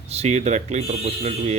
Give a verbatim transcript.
C directly proportional to A